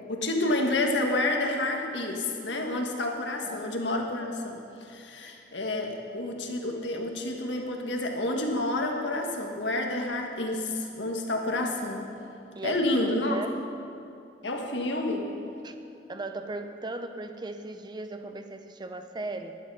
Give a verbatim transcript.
O título em inglês é Where the Heart Is, né? Onde está o coração, onde mora o coração. É, o, título, o título em português é Onde Mora o Coração, Where the Heart Is, onde está o coração. E é lindo, não? É um filme. Eu não, eu tô perguntando porque esses dias eu comecei a assistir uma série